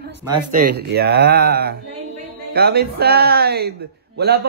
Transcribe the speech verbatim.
Master, yeah. Come inside. Wala pa